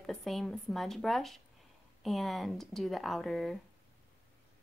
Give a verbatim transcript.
the same smudge brush and do the outer